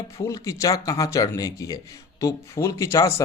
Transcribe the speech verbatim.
फूल की चाह कहाँ चढ़ने की है, तो फूल की चाह